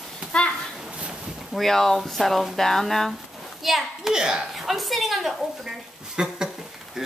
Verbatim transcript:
Ah. We all settled down now? Yeah. Yeah. I'm sitting on the opener.